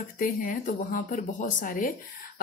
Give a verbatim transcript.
रखते हैं तो वहां पर बहुत सारे